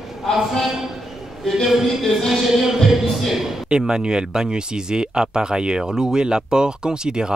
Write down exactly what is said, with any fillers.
afin de devenir des ingénieurs techniciens. Emmanuel Bagnesizé a par ailleurs loué l'apport considérable